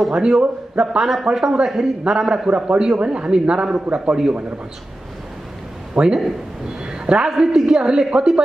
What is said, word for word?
भनियो र पाना पल्टाउँदाखेरि नराम्रा कुरा पढियो भने हामी नराम्रो कुरा पढियो भनेर भन्छौँ, होइन? राजनीतिज्ञहरूले कतिपय